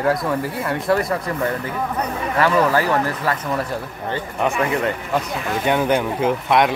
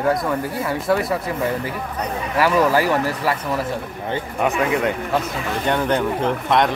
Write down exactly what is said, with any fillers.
राख्छौँ भनेदेखि हामी सबै सक्षम भयो भनेदेखि राम्रो होला कि भन्ने जस्तो लाग्छ मलाई चाहिँ है। हस् थ्याङ्क यू दाइ। हस् ज्ञानु दाइ हुनुहुन्थ्यो फायर